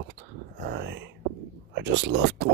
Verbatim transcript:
I, I just love